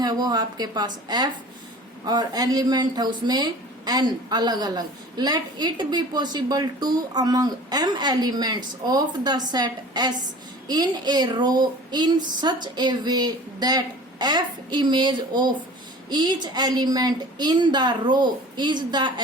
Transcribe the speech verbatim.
है वो आपके पास F और एलिमेंट है उसमें N अलग अलग। Let it be possible to among M elements of the set S in a row in such a way that F image of each element in the row is the